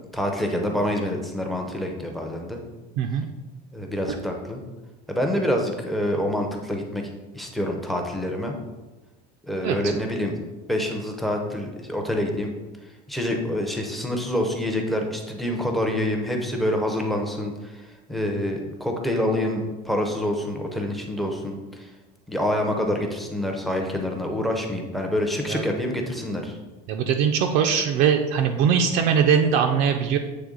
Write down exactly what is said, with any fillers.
tatildeyken de bana hizmet etsinler mantığıyla gidiyor bazen de. Hı hı. E, birazcık da haklı. E, ben de birazcık e, o mantıkla gitmek istiyorum tatillerime. E, Evet. öyle ne bileyim beş yıldızlı tatil otele gideyim. İçecek şey sınırsız olsun yiyecekler istediğim kadar yiyeyim. Hepsi böyle hazırlansın. E, kokteyl alayım parasız olsun otelin içinde olsun. Ya ayağıma kadar getirsinler sahil kenarına uğraşmayayım. Yani böyle şık şık Ya, yapayım getirsinler. ya bu dediğin çok hoş ve hani bunu isteme nedenini de anlayabiliyorum.